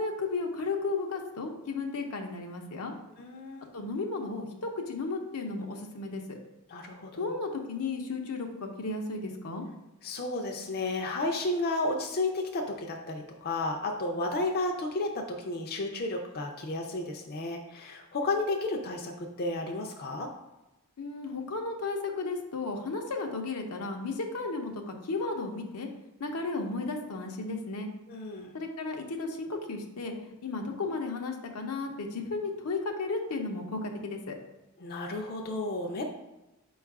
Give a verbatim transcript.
う首を軽く動かすと気分転換になりますよ。あうーん、と飲み物を一口飲むっていうのもおすすめです。なるほど。どんな時に集中力が切れやすいですか？そうですね。配信が落ち着いてきた時だったりとか、あと話題が途切れた時に集中力が切れやすいですね。他にできる対策ってありますか？うん、他の対策ですと、話が途切れたら短いメモとかキーワードを見て流れを思い出すと安心ですね。うん。それから一度深呼吸して、今どこまで話したかなって自分に問いかけるっていうのも効果的です。なるほど。メ